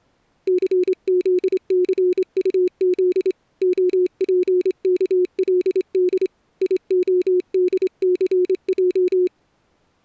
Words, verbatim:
(no speech)